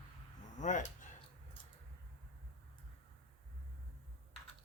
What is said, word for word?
All right.